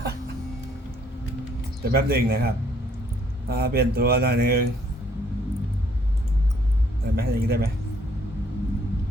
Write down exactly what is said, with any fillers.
จะแป๊บหนึ่งนะครับมาเปลี่ยนตัวหน่อยนึงได้ไหมอย่างนี้ได้ไหม